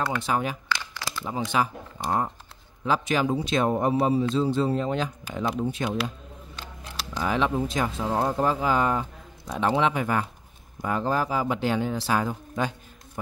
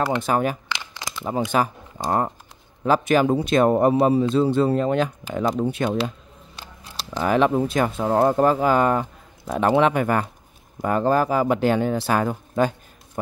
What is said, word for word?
lắp đằng sau nhá, lắp đằng sau đó, lắp cho em đúng chiều âm âm dương dương nha các bác nhá. Đấy, lắp đúng chiều nhá. Đấy, lắp đúng chiều, sau đó các bác uh, lại đóng cái nắp này vào và các bác uh, bật đèn lên là xài thôi. Đây